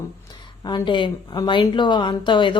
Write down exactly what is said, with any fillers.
అంటే మైండ్లో అంత ఏదో